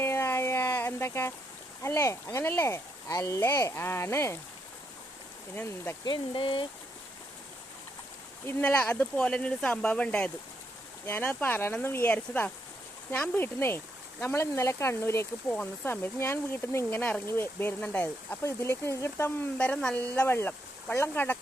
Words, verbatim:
എന്തൊക്കെ അല്ലേ? അങ്ങനല്ലേ? അല്ലേ? ആണ്. പിന്നെ എന്തൊക്കെയുണ്ട്? ഇന്നലെ അതുപോലെ തന്നെ ഒരു സംഭവം ഉണ്ടായത്. ഞാനത് പറയണമെന്ന് വിചാരിച്ചതാ. ഞാൻ വീട്ടിൽ നിന്നേ നമ്മൾ ഇന്നലെ കണ്ണൂരേക്ക് പോകുന്ന സമയത്ത് ഞാൻ വീട്ടിൽ നിന്ന് ഇങ്ങനെ ഇറങ്ങി വരുന്നുണ്ടായത്. അപ്പോൾ ഇതിലേക്ക് ഈർത്തം വരെ നല്ല വെള്ളം വെള്ളം കട